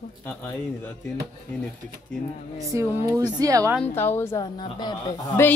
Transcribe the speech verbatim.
Ah, hii ni thirteen, hii ni fifteen. Si umuuzie one thousand na bebe.